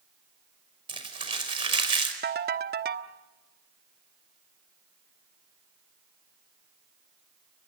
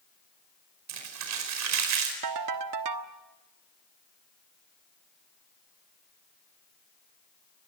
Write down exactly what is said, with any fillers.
(no speech)